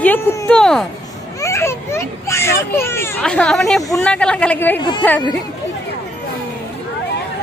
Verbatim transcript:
ஏ குத்தம் அவனைய புண்ணாக்கெல்லாம் கலக்கி வை குத்தாது.